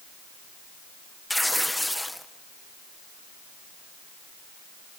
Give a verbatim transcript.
(no speech)